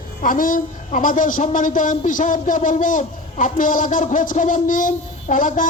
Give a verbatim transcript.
আমি আমাদের সম্মানিত এমপি সাহেবকে বলবো, আপনি এলাকার খোঁজ খবর নিন, এলাকা